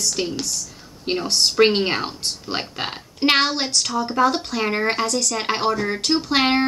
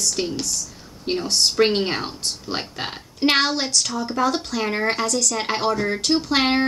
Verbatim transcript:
things, you know, springing out like that. Now let's talk about the planner. As I said, I ordered two planners.